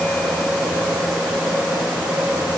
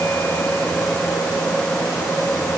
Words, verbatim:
(no speech)